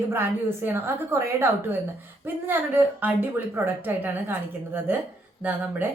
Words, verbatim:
ഈ brand use ചെയ്യണം, അതൊക്കെ കുറേ ഡൗട്ട് വരുന്നത്. അപ്പം ഇന്ന് ഞാനൊരു അടിപൊളി പ്രൊഡക്റ്റ് ആയിട്ടാണ് കാണിക്കുന്നത്. അത് ഇതാ നമ്മുടെ